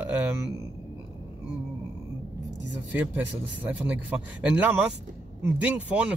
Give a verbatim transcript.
ähm, diese Fehlpässe, das ist einfach eine Gefahr. Wenn Lamas ein Ding vorne